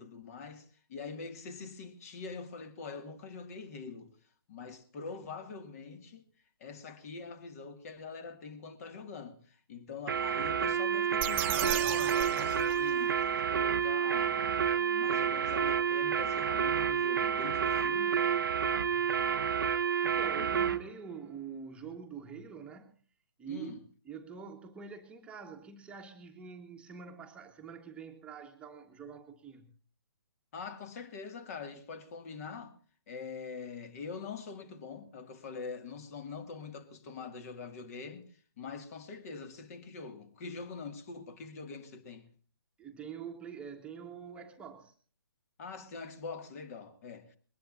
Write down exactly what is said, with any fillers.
tudo mais. E aí meio que você se sentia, eu falei, pô, eu nunca joguei Halo, mas provavelmente essa aqui é a visão que a galera tem quando tá jogando. Então aí o pessoal deve ter que colocar mais ou menos a mecânica, as ferramentas do jogo dentro do filme. Então, eu comprei o, o jogo do Halo, né? E hum. eu tô, tô com ele aqui em casa. O que, que você acha de vir semana passada, semana que vem pra ajudar um, jogar um pouquinho? Ah, com certeza, cara. A gente pode combinar. É, eu não sou muito bom, é o que eu falei, não sou, não tô muito acostumado a jogar videogame, mas com certeza, você tem que jogo? Que jogo não, desculpa, que videogame você tem? Eu tenho o Play, é, tenho o Xbox. Ah, você tem um Xbox? Legal, é.